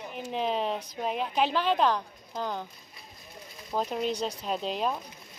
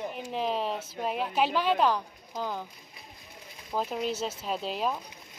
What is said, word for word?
إن سوايع تاع الماء هذا ها واتر ريزيست هذايا